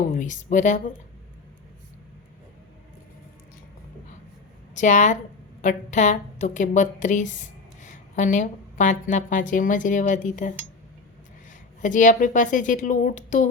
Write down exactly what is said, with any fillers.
ચોવીસ બરાબર. ચાર અઠ્ઠા તો કે બત્રીસ અને પાંચના પાંચ એમ જ રહેવા દીધા. હજી આપણી પાસે જેટલું ઉઠતું